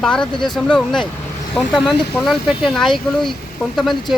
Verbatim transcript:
భారతదేశంలో ఉన్నాయి. కొంతమంది పొల్లలు పెట్టే నాయకులు, కొంతమంది